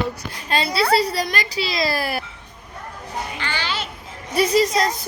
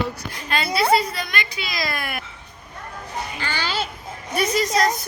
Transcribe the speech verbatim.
And this is the material. I, this is a